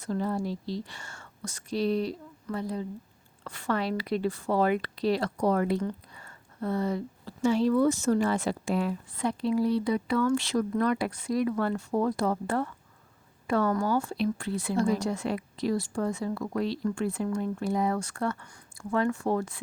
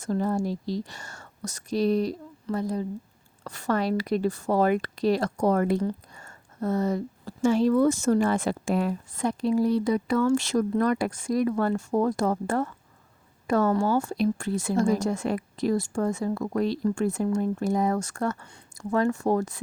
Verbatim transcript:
सुनाने की, उसके मतलब फाइन के डिफ़ॉल्ट के अकॉर्डिंग उतना ही वो सुना सकते हैं। Secondly, the term should not exceed one fourth of the term of imprisonment. अगर जैसे एक्यूज्ड पर्सन को कोई इम्प्रिजनमेंट मिला है, उसका वन फोर्थ से